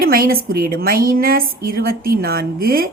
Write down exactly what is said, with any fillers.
minus குறியீடு minus இருபத்தி நான்கு